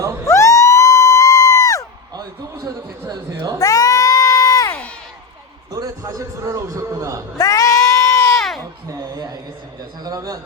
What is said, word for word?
아, 또 오셔도 괜찮으세요? 네! 노래 다시 부르러 오셨구나. 네! 오케이, 알겠습니다. 자, 그러면